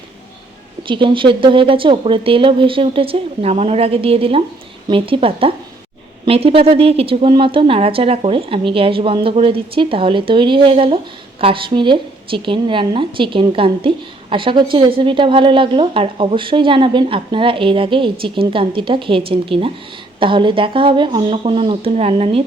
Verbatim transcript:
Chicken সেদ্ধ হয়ে গেছে, ওপরে তেলও ভেসে উঠেছে। নামানোর আগে দিয়ে দিলাম মেথি পাতা। মেথি পাতা দিয়ে কিছুক্ষণ মতো নাড়াচাড়া করে আমি গ্যাস বন্ধ করে দিচ্ছি। তাহলে তৈরি হয়ে গেল কাশ্মীরের চিকেন রান্না, চিকেন কান্তি। আশা করছি রেসিপিটা ভালো লাগলো, আর অবশ্যই জানাবেন আপনারা এর আগে এই চিকেন কান্তিটা খেয়েছেন কিনা। তাহলে দেখা হবে অন্য কোনো নতুন রান্না নিয়ে।